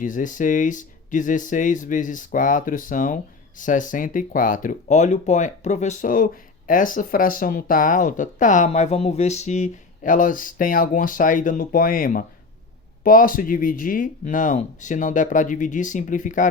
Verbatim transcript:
dezesseis. dezesseis vezes quatro são sessenta e quatro. Olha o poema. Professor, essa fração não está alta? Tá, mas vamos ver se elas têm alguma saída no poema. Posso dividir? Não. Se não der para dividir, simplificar.